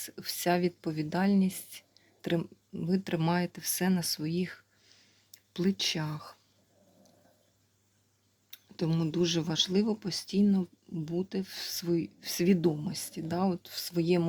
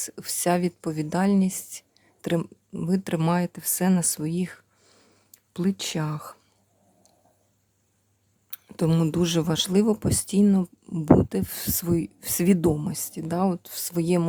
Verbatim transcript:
вся відповідальність, ви тримаєте все на своїх плечах. Тому дуже важливо постійно бути в, свої, в свідомості, да, от в своєму